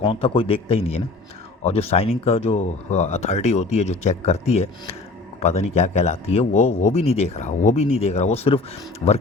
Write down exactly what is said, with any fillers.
कौन था कोई देखता ही नहीं है ना। और जो साइनिंग का जो अथॉरिटी होती है जो चेक करती है, पता नहीं क्या कहलाती है, वो वो भी नहीं देख रहा वो भी नहीं देख रहा वो सिर्फ वर्क